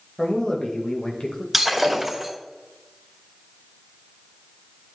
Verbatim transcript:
From Willoughby we went to Crewe.